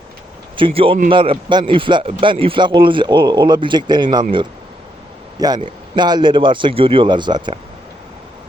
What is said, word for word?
Çünkü onlar ben iflah ben iflah olacak, olabileceklerine inanmıyorum. Yani ne halleri varsa görüyorlar zaten.